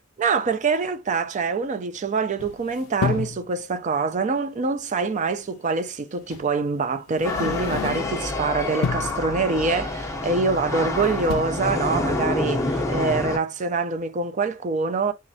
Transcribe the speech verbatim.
No, perché in realtà, cioè, uno dice voglio documentarmi su questa cosa, non, non sai mai su quale sito ti puoi imbattere, quindi magari ti spara delle castronerie e io vado orgogliosa, no? Magari eh, relazionandomi con qualcuno.